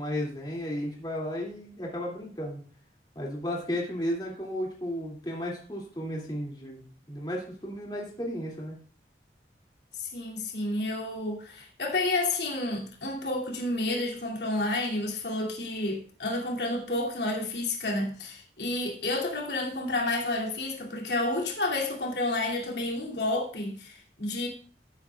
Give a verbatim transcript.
uma resenha, aí a gente vai lá e, e acaba brincando. Mas o basquete mesmo é como, tipo, tem mais costume, assim, de, mais costume e mais experiência, né? Sim, sim. Eu, eu peguei assim um pouco de medo de comprar online. Você falou que anda comprando pouco em loja física, né? E eu tô procurando comprar mais em loja física porque a última vez que eu comprei online eu tomei um golpe de